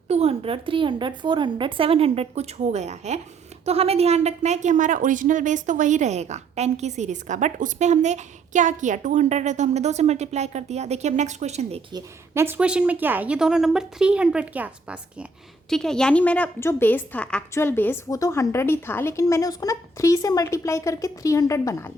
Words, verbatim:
Two hundred, three hundred, four hundred, seven hundred कुछ हो गया है, तो हमें ध्यान रखना है कि हमारा ओरिजिनल बेस तो वही रहेगा टेन की सीरीज़ का, बट उसमें हमने क्या किया, टू हंड्रेड है तो हमने दो से मल्टीप्लाई कर दिया। देखिए अब नेक्स्ट क्वेश्चन देखिए, नेक्स्ट क्वेश्चन में क्या है, ये दोनों नंबर थ्री हंड्रेड के आसपास के हैं, ठीक है, यानी मेरा जो बेस था एक्चुअल बेस वो तो हंड्रेड ही था, लेकिन मैंने उसको ना थ्री से मल्टीप्लाई करके थ्री हंड्रेड बना लिया।